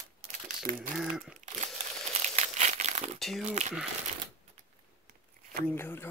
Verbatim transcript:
See that. Two. Green code card.